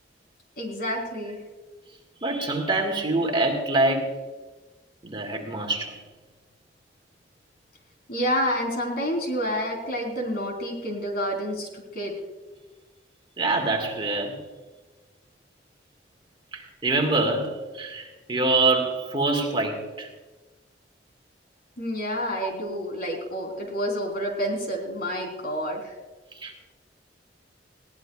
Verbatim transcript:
Exactly. But sometimes you act like the headmaster. Yeah, and sometimes you act like the naughty kindergarten st- kid. Yeah, that's fair. Remember your first fight. Yeah, I do. Like, oh, it was over a pencil. My God.